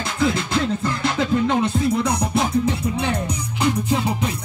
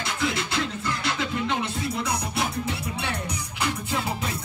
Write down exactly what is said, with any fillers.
to the Genesis. Stepping on the scene with all my fucking Mister Lad. Keep it tempo bass.